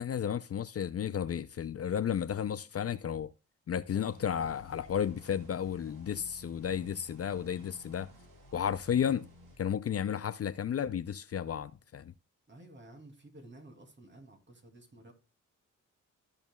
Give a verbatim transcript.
احنا زمان في مصر يا زميلي كانوا بي في الراب لما دخل مصر فعلا كانوا مركزين اكتر على على حوار البيفات بقى والدس، وده يدس ده وده يدس ده. وحرفيا كانوا ممكن يعملوا حفلة كاملة بيدسوا فيها بعض، فاهم؟ ايوه يا عم، في برنامج اصلا قام على القصه دي اسمه راب.